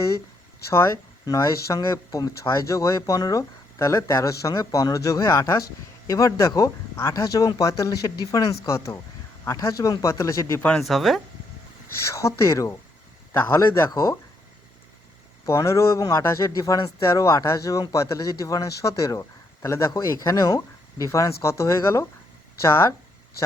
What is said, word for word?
ছয়, নয়ের সঙ্গে ছয় যোগ হয়ে পনেরো, তাহলে তেরোর সঙ্গে পনেরো যোগ হয়ে আঠাশ। এবার দেখো আঠাশ এবং পঁয়তাল্লিশের ডিফারেন্স কত? আঠাশ এবং পঁয়তাল্লিশের ডিফারেন্স হবে সতেরো। তাহলে দেখো পনেরো এবং আঠাশের ডিফারেন্স তেরো, আঠাশ এবং পঁয়তাল্লিশের ডিফারেন্স সতেরো। তাহলে দেখো এখানেও ডিফারেন্স কত হয়ে গেল? চার।